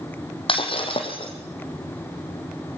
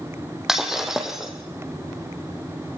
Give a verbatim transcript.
(no speech)